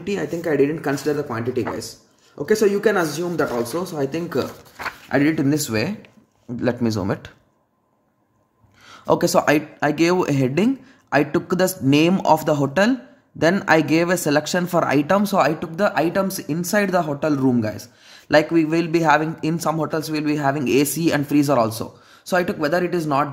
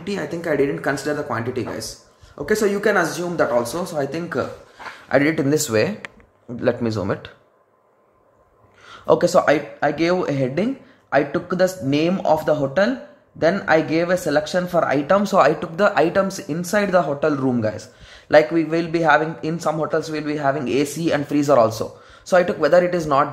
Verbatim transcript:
I think I didn't consider the quantity, guys. Okay, so you can assume that also. So I think uh, I did it in this way. Let me zoom it. Okay, so I, I gave a heading. I took the name of the hotel. Then I gave a selection for items. So I took the items inside the hotel room, guys. Like we will be having in some hotels, we will be having A C and freezer also. So I took whether it is not